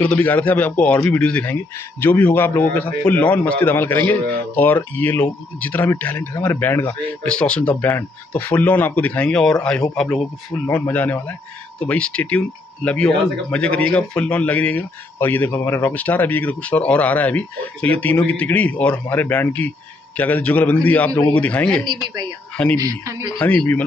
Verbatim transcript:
तो अभी गा रहे थे, अभी आपको और भी वीडियोस दिखाएंगे, जो भी होगा आप लोगों के साथ फुल लॉन मस्ती धमाल करेंगे। और ये लोग जितना भी टैलेंट है हमारे बैंड का, डिस्टॉर्शन द बैंड, तो फुल लॉन आपको दिखाएंगे और आई होप आप लोगों को फुल लॉन मजा आने वाला है। तो भाई stay tune, love you all, मजे करिएगा, फुल लॉन लगिएगा। और ये देखो हमारा रॉक स्टार, अभी एक रॉक स्टार और आ रहा है अभी, तो ये तीनों की तिकड़ी और हमारे बैंड की क्या कहते हैं जुगलबंदी आप लोगों को दिखाएंगे। Honey bee, honey bee, honey bee